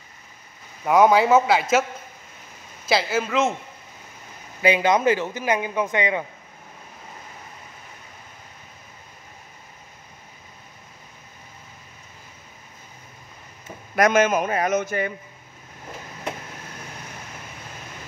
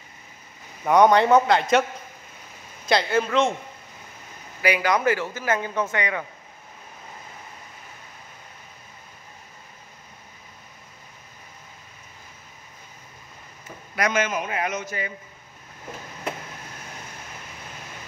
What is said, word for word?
Đó, máy móc đại chất, chạy êm ru, đèn đóm đầy đủ tính năng trên con xe rồi. Đam mê mẫu này alo cho em.